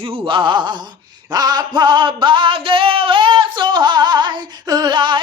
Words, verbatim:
you are up above the world so high, like